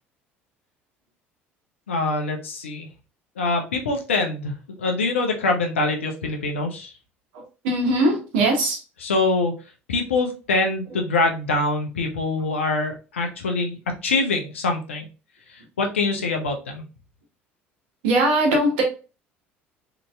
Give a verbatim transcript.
Uh, let's see. Uh, people tend. Uh, do you know the crab mentality of Filipinos? Mm-hmm. Yes. So people tend to drag down people who are actually achieving something. What can you say about them? Yeah, I don't think